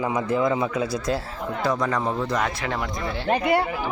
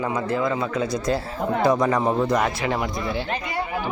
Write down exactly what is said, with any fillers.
ನಮ್ಮ ದೇವರ ಮಕ್ಕಳ ಜೊತೆ ಹುಟ್ಟುಹಬ್ಬನ ಮಗುದು ಆಚರಣೆ ಮಾಡ್ತಿದ್ದಾರೆ.